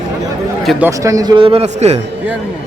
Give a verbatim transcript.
কি দশটা নিয়ে চলে যাবেন আজকে?